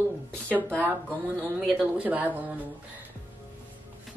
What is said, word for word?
Shabab going on. We got the little shabab going on.